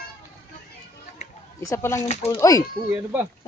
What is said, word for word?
Isa pa lang yung pool. Oy! Uy, ano ba?